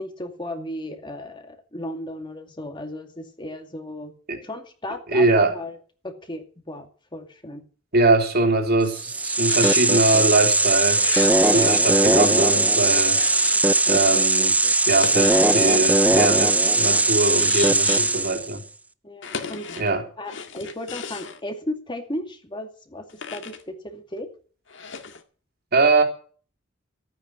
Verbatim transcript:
nicht so vor wie äh, London oder so. Also es ist eher so schon Stadt, aber Ja, halt, okay, wow, voll schön. ja, schon. Also es ist ein verschiedener Lifestyle in der Stadt geboten, weil ähm, ja, es halt viel mehr mit Natur umgeben ist und so weiter. Ja, und Ja. äh, ich wollte noch sagen, essenstechnisch, was, was ist da die Spezialität? Äh,